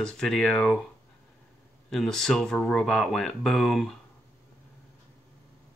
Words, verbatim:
this video and the silver robot went boom.